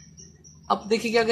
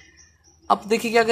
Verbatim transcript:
अब देखिए क्या